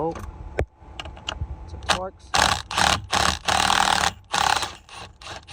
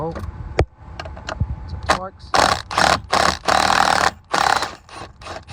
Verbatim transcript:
Oh, some Torx.